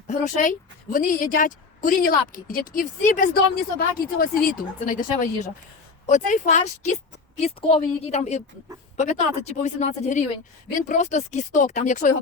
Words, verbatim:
грошей, вони їдять куріні лапки, як і всі бездомні собаки цього світу. Це найдешева їжа. Оцей фарш кіст, кістковий, який там по п'ятнадцять чи по вісімнадцять гривень, він просто з кісток, там якщо його